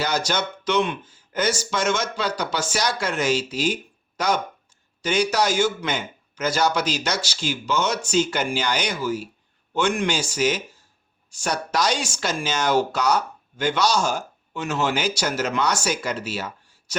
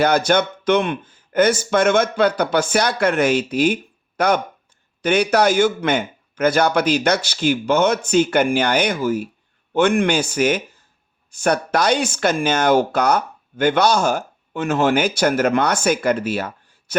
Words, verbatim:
जब तुम इस पर्वत पर तपस्या कर रही थी, तब त्रेता युग में प्रजापति दक्ष की बहुत सी कन्याएं हुई। उनमें से सत्ताईस कन्याओं का विवाह उन्होंने चंद्रमा से कर दिया।